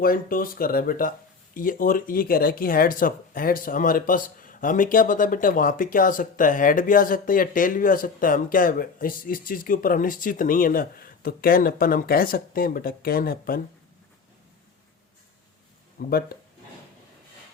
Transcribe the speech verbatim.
point toss कर रहा है बेटा ये, और ये कह रहा है कि हेड्स अप, हेड्स हमारे पास, हमें क्या पता बेटा वहाँ पे क्या आ सकता है, हेड भी आ सकता है या टेल भी आ सकता है, हम क्या है इस इस चीज़ के ऊपर हम निश्चित नहीं है ना, तो कैन हैपन हम कह सकते हैं बेटा, कैन हैपन बट